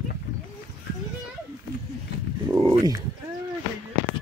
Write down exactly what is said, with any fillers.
Ui.